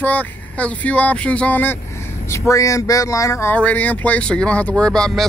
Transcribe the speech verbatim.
Truck has a few options on it. Spray-in bed liner already in place, so you don't have to worry about messing